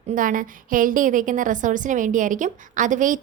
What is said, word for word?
എന്താണ് ഹെൽഡ് ചെയ്തേക്കുന്ന റിസോഴ്സിന് വേണ്ടിയായിരിക്കും അത് വെയിറ്റ്